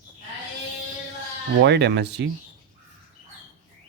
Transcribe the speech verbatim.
void M S G